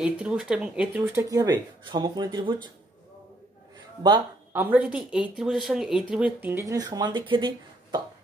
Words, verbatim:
এই ত্রিভুজটা এবং এই ত্রিভুজটা কি হবে সমকোণী ত্রিভুজ। বা আমরা যদি এই ত্রিভুজের সঙ্গে এই ত্রিভুজের তিনটে জিনিস সমান দেখিয়ে দিই